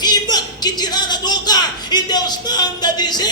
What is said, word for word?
viva que tiraram do lugar. E Deus manda dizer